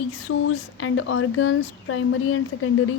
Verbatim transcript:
tissues and organs, primary and secondary